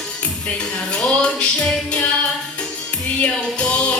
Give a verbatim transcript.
День народження є у